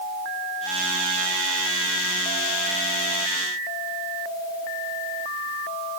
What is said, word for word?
(no speech)